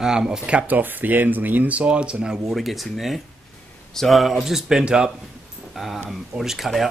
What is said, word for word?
Um, I've capped off the ends on the inside so no water gets in there. So I've just bent up, um, or just cut out